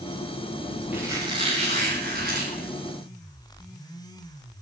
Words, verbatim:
(no speech)